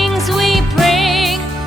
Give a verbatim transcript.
we bring